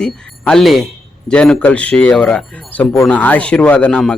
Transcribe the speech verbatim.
ಅಲ್ಲಿ ಜೇನುಕಲ್ ಶ್ರೀ ಅವರ ಸಂಪೂರ್ಣ ಆಶೀರ್ವಾದ ನಮ್ಮ